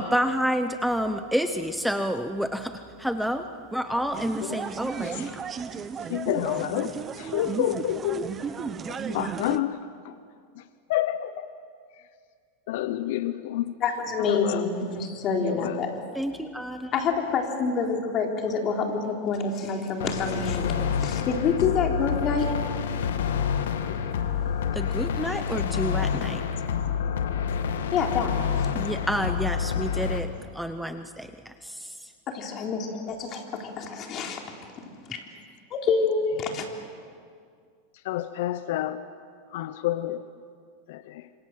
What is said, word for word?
behind um, Izzy. So, we're, hello? We're all in the same boat right now. That was beautiful. That was amazing, just so you know that. Thank you, Ada. I have a question really quick, because it will help me pick one into my conversation. Did we do that group night? The group night or duet night? Yeah, that. Yeah, uh, yes, we did it on Wednesday, yes. Okay, so I missed it. That's okay, okay, okay. Thank you. I was passed out on the toilet that day.